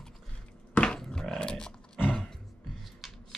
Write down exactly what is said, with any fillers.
All right.